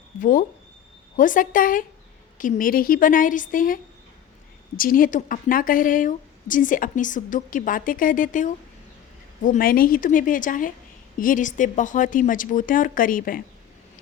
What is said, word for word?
वो हो सकता है कि मेरे ही बनाए रिश्ते हैं, जिन्हें तुम अपना कह रहे हो, जिनसे अपनी सुख दुख की बातें कह देते हो, वो मैंने ही तुम्हें भेजा है। ये रिश्ते बहुत ही मजबूत हैं और करीब हैं।